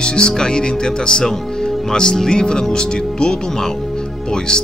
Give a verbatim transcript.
cair em tentação, mas livra-nos de todo o mal, pois